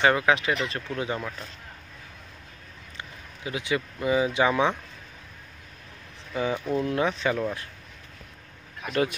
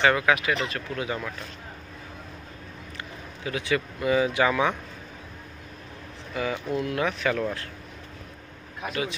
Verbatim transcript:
Cyber কাজটা এটা হচ্ছে পুরো জামাটা, এটা হচ্ছে জামা, ওড়না, সালোয়ার। এটা হচ্ছে